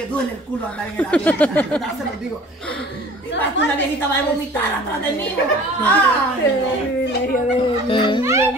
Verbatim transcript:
Me duele el culo andar en el avión. No se los digo. Y más que una viejita va a vomitar atrás de mí. Ay,